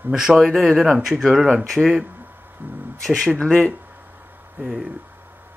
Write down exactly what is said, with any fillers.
müşahidə edirəm ki, görürəm ki, çeşidli e,